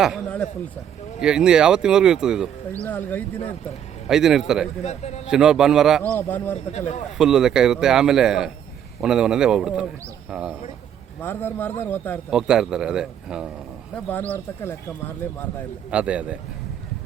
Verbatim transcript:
ನಾಳೆ full sir. ಇನ್ನು ಯಾವತ್ತಿನವರೆಗೂ ಇರ್ತದೆ ಇದು? ಇನ್ನು ಅಲ್ಲಿಗೆ ಐದು ದಿನ ಇರ್ತಾರೆ. ಐದು ದಿನ ಇರ್ತಾರೆ. ಶನಿವಾರ ಭಾನುವಾರ ಭಾನುವಾರ ತಕ್ಕ ಫುಲ್ ಲೆಕ್ಕ ಇರುತ್ತೆ. ಆಮೇಲೆ ಒಂದೊಂದೇ ಒಂದೊಂದೇ ಹೋಗ್ಬಿಡ್ತಾರೆ. ಹಾಂ, ಮಾರ್ದಾರ್ ಮಾರ್ದಾರ್ ಹೋಗ್ತಾ ಇರ್ತಾರೆ ಹೋಗ್ತಾ ಇರ್ತಾರೆ ಅದೇ. ಹಾಂ, ಭಾನುವಾರ ತಕ್ಕ ಲೆಕ್ಕ ಮಾರಲೇ ಮಾರ್ದಾ ಇಲ್ಲ. ಅದೇ ಅದೇ